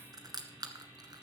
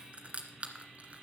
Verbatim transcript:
(no speech)